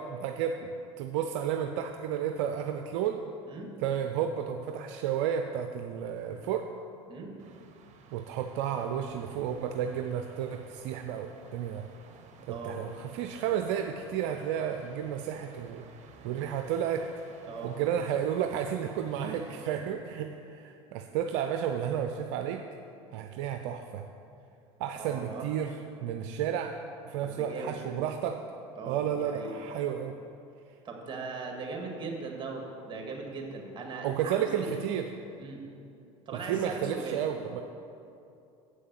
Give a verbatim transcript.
بعد كده تبص عليها من تحت كده لقيتها اخدت لون تمام، هوبا تقوم فتح الشوايه بتاعت الفرن وتحطها على الوش اللي فوق، هوبا تلاقي الجبنه تبتدي تسيح بقى والدنيا تفتح. مفيش خمس دقايق بالكتير هتلاقي الجبنه ساحت والريحه طلعت والجيران هيقولوا لك عايزين ناكل معاك فاهم. بس تطلع يا باشا بالهنا والشيف عليك هتلاقيها تحفه احسن بكتير من الشارع، في نفس الوقت حشو براحتك. اه لا لا حلو قوي. طب ده ده جامد جدا، ده ده جامد جدا. انا وكذلك الفطير. طب انا الفطير ما يختلفش قوي.